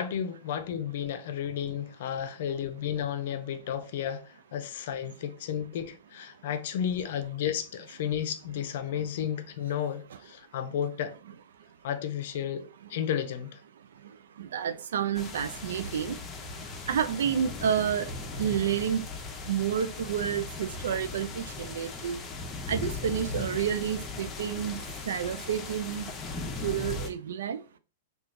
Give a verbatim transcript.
What you what you been uh, reading? Uh, have you been on a bit of a, a science fiction kick? Actually, I just finished this amazing novel about uh, artificial intelligence. That sounds fascinating. I have been uh, leaning more towards historical fiction lately. I just finished a really gripping sci-fi in Tudor England.